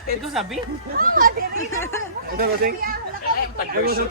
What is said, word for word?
Ito sabi? Oo, diri na. Ito, Roseng? Ito,